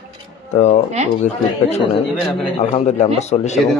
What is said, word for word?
তো রোগীর ফিডব্যাক শুনেন। আলহামদুলিল্লাহ আমরা চল্লিশ এবং